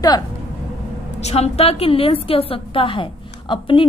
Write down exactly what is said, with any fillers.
क्षमता की लेंस की आवश्यकता है। अपनी